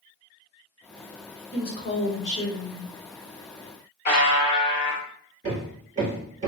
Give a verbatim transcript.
It was cold and shivering.